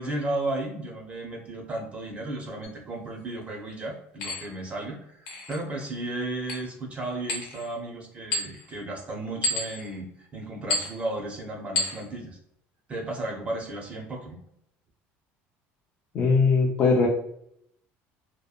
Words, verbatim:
he llegado ahí, yo no le he metido tanto dinero, yo solamente compro el videojuego y ya, lo que me salga. Pero pues sí he escuchado y he visto amigos que, que gastan mucho en, en comprar jugadores y en armar las plantillas. ¿Debe pasar algo parecido así en Pokémon? Mm, pues